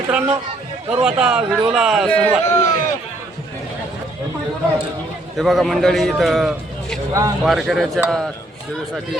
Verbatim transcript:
मित्रांनो करू आता व्हिडिओला सुरुवात। हे बघा मंडळी, इथं वारकऱ्याच्या सेवेसाठी